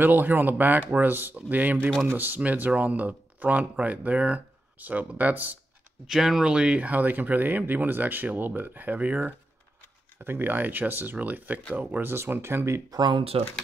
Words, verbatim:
middle here on the back, whereas the A M D one, the S M I Ds are on the front right there. So but that's generally how they compare. The A M D one is actually a little bit heavier. I think the I H S is really thick though, whereas this one can be prone to